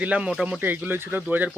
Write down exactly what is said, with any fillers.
দিলাম মোটামুটি এইগুলোই ছিল দু হাজার